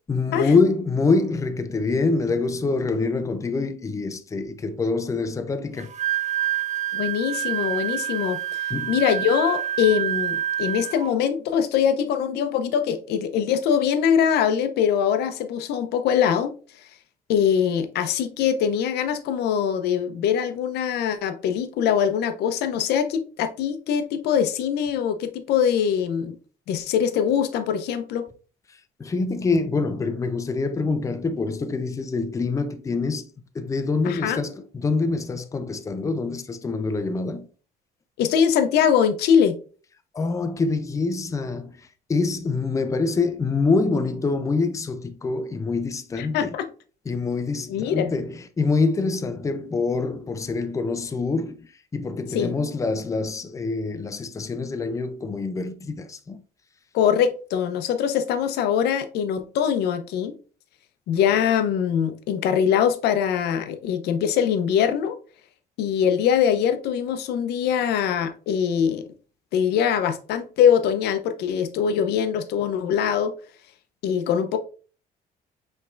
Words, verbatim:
Muy, muy requete bien. Me da gusto reunirme contigo y, y, este, y que podamos tener esta plática. Buenísimo, buenísimo. Mm. Mira, yo em, en este momento estoy aquí con un día un poquito que el, el día estuvo bien agradable, pero ahora se puso un poco helado. Eh, así que tenía ganas como de ver alguna película o alguna cosa. No sé aquí, a ti qué tipo de cine o qué tipo de, de series te gustan, por ejemplo. Fíjate que, bueno, pero me gustaría preguntarte por esto que dices del clima que tienes, ¿de dónde me Ajá. estás, dónde me estás contestando? ¿Dónde estás tomando la llamada? Estoy en Santiago, en Chile. ¡Oh, qué belleza! Es, me parece muy bonito, muy exótico y muy distante. Y muy Mira, distante. Y muy interesante por, por ser el cono sur y porque sí. tenemos las, las, eh, las estaciones del año como invertidas, ¿no? Correcto, nosotros estamos ahora en otoño aquí, ya mm, encarrilados para eh, que empiece el invierno y el día de ayer tuvimos un día, eh, te diría, bastante otoñal porque estuvo lloviendo, estuvo nublado y con un poco